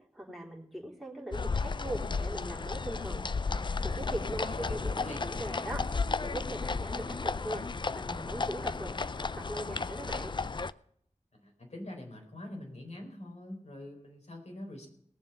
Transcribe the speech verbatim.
hoặc là mình chuyển sang cái lĩnh vực khác luôn để mình làm mới thông thường. Thì cái việc luôn khi đi có cái vấn đề đó thì giúp cho bạn giảm được áp lực nha, và mình muốn giữ động lực tập lâu dài đó các bạn. À, tính ra này mệt quá nên mình nghỉ ngắn thôi, rồi mình sau khi nó reset